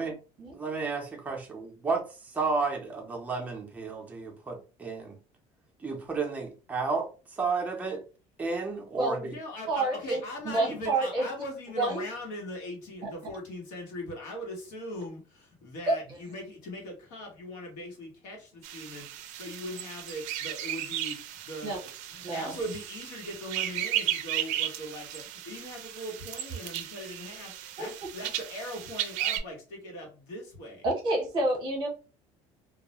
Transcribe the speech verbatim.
Let me ask you a question. What side of the lemon peel do you put in? Do you put in the outside of it in, or well, the you know, I, okay? I'm not even. I, I wasn't even one. around in the eighteenth, the fourteenth century, but I would assume that you make it to make a cup. You want to basically catch the semen, so you would have it. The, it would be the. No. Yeah. So it'd be easier to get the lemon in if you go with the like the. You have a little pointy and you cut it in half. That's, that's the arrow pointing up, like stick it up this way. Okay, so you know.